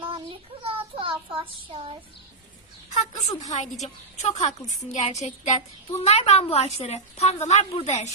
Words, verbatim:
Aman ne kadar tuhaf ağaçlar. Haklısın Haydi'cim. Çok haklısın gerçekten. Bunlar bambu ağaçları. Pandalar burada yaşıyor.